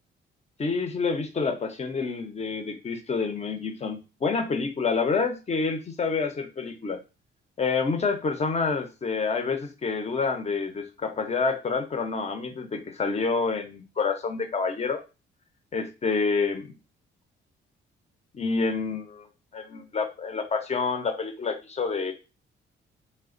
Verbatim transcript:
Sí, sí la he visto, La Pasión del, de, de Cristo del Mel Gibson. Buena película, la verdad es que él sí sabe hacer películas. Eh, muchas personas eh, hay veces que dudan de, de su capacidad actoral, pero no, a mí desde que salió en Corazón de Caballero, este, y en, en la, en La Pasión, la película que hizo de